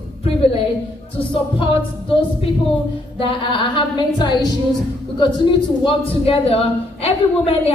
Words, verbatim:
privilege to support those people that uh, have mental issues. We continue to work together. Every woman